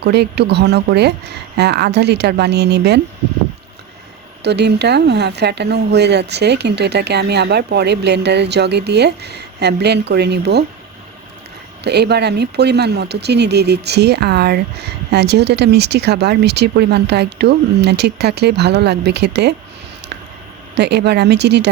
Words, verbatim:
করে একটু ঘন করে আধা লিটার বানিয়ে নেবেন। তো ডিমটা ফ্যাটানো হয়ে যাচ্ছে, কিন্তু এটাকে আমি আবার পরে ব্লেন্ডারের জগে দিয়ে ব্লেন্ড করে নিব। তো এবার আমি পরিমাণ মতো চিনি দিয়ে দিচ্ছি। আর যেহেতু এটা মিষ্টি খাবার, মিষ্টির পরিমাণটা একটু ঠিক থাকলে ভালো লাগবে খেতে। তো এবার আমি চিনিটা